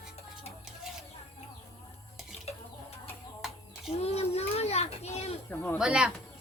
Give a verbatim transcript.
อืมน้องอยากกินหมดแล้ว